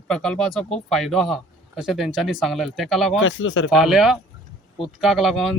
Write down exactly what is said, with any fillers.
प्रकल्पाचो खूप फायदो आहा कशें तेंच्यांनी सांगलें तेका लागून फाल्यां उदकाक लागून